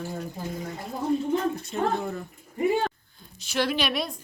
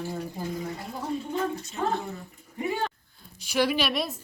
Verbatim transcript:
Kendime. Allah'ım duman. Çok doğru. Şöminemiz